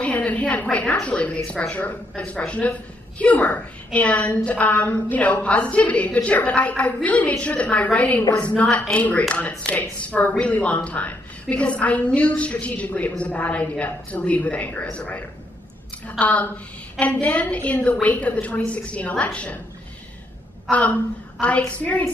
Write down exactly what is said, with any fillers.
hand in hand quite naturally with the expression, expression of humor and, um, you know, positivity and good cheer. But I, I really made sure that my writing was not angry on its face for a really long time, because I knew strategically it was a bad idea to lead with anger as a writer. Um, and then in the wake of the twenty sixteen election, um, I experienced